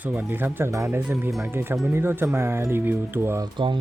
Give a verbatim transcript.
สวัสดีครับจากร้าน เอส เอ็ม พี Market ครับวันนี้เราจะมารีวิวตัวกล้อง